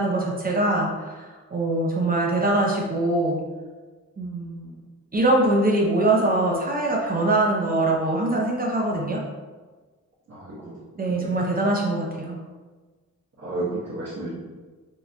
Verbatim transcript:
거 자체가 어 정말 대단하시고 음 이런 분들이 모여서 사회가 변화하는 거라고 항상 생각하거든요. 네. 정말 대단하신 것 같아요. 아 그렇게 말씀해